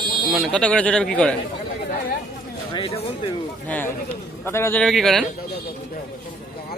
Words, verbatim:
মানে কত করে জোড়া বিক্রি করেন? হ্যাঁ, কত করে জোড়া বিক্রি করেন?